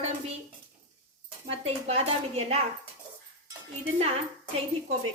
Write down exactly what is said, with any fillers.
ಗೋಡಂಬಿ ಮತ್ತು ಈ ಬಾದಾಮಿ ಇದೆಯಲ್ಲ, ಇದನ್ನು ತೆಗೆದಿಕ್ಕೋಬೇಕು.